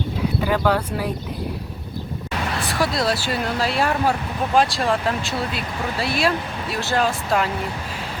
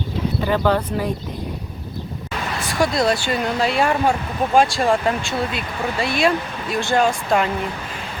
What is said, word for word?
Треба знайти. Сходила щойно на ярмарку, побачила, там чоловік продає і вже останні